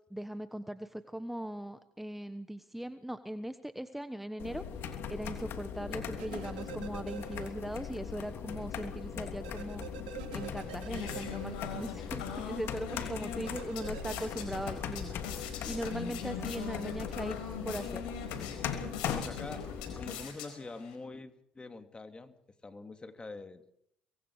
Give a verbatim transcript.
déjame contarte, fue como en diciembre, no, en este, este año, en enero, era insoportable porque llegamos como a veintidós grados y eso era como sentirse allá como en Cartagena, Santa Marta, como si estuviese solo porque como tú dices, uno no está acostumbrado al clima. Y normalmente así en Armenia, ¿qué hay por hacer? Pues acá, como somos una ciudad muy de montaña, estamos muy cerca de,